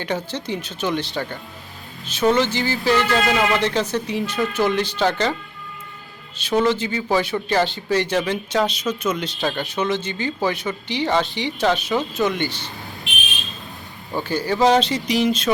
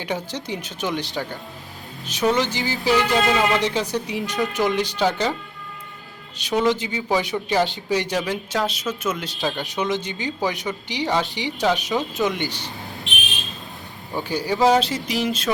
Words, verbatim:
এটা হচ্ছে তিনশো চল্লিশ টাকা। ষোলো জিবি পেয়ে যাবেন আমাদের কাছে তিনশো চল্লিশ টাকা। ষোলো জিবি পঁয়ষট্টি আশি পেয়ে যাবেন চারশো চল্লিশ টাকা। ষোলো জিবি পঁয়ষট্টি আশি চারশো চল্লিশ। ওকে, এবার আসি তিনশো